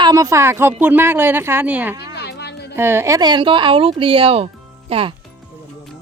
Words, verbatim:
เอามาฝากขอบคุณมากเลยนะคะเนี่ยเออเอสแอนก็เอาลูกเดียวจ้ะ